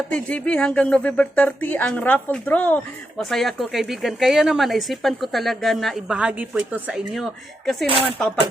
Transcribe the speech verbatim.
Ate J B, hanggang November thirty ang raffle draw. Masaya ko kaibigan. Kaya naman naisipan ko talaga na ibahagi po ito sa inyo. Kasi naman pag